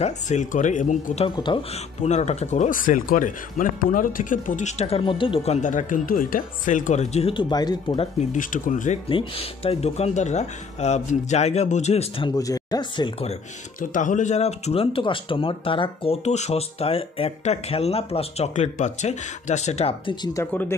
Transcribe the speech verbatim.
Sell করে এবং কোথাও কোথাও পনেরো টাকা করেও সেল করে, মানে পনেরো থেকে পঁচিশ টাকার মধ্যে দোকানদাররা কিন্তু এটা সেল করে। যেহেতু বাইরের প্রোডাক্ট নির্দিষ্ট কোনো রেট নেই, তাই দোকানদাররা জায়গা বুঝে স্থান বুঝে এটা সেল করে। তো তাহলে যারা চূড়ান্ত কাস্টমার তারা কত সস্তায় একটা খেলনা প্লাস চকলেট পাচ্ছে, যা সেটা আপনি চিন্তা করে